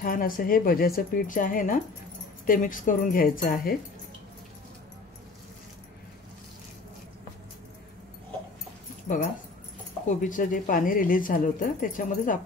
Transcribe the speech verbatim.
छान असं हे भज्याचं पीठ जे आहे ना ते मिक्स करून घ्यायचं आहे। बघा कोबीचं जे पाणी रिलीज झालं होतं त्याच्यामध्येच